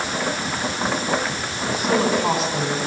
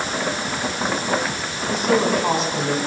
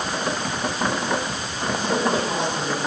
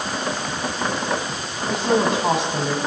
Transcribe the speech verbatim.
Sint Austin.